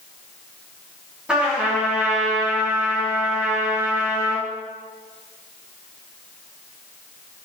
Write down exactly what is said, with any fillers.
(no speech)